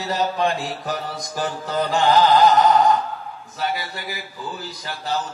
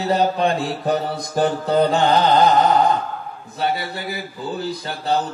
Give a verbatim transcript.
পানি খরচ করতো না, জায়গায় জায়গায় ঘুষ দাও